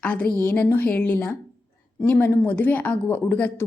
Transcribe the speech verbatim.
ಆದರೆ ಏನನ್ನೂ ಹೇಳಲಿಲ್ಲ. ನಿಮ್ಮನ್ನು ಮದುವೆ ಆಗುವ ಹುಡುಗ